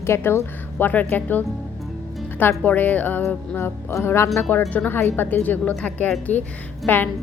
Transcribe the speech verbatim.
Kettle, water Kettle, তারপরে রান্না করার জন্য হাঁড়ি পাতিল যেগুলো থাকে আর কি, প্যান